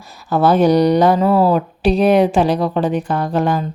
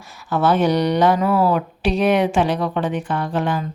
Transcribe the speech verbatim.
ಅವಾಗೆಲ್ಲನೂ ಒಟ್ಟಿಗೆ ತಲೆಗೆ ಹಾಕೊಳ್ಳೋದಕ್ಕಾಗಲ್ಲ ಅಂತ